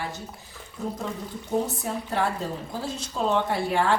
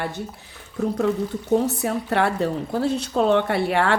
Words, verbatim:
para um produto concentradão. Quando a gente coloca ali água